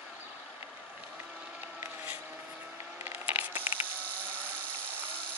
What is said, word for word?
(no speech)